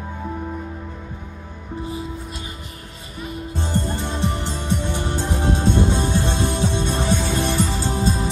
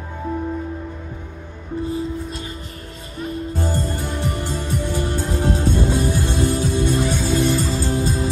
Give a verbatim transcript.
(no speech)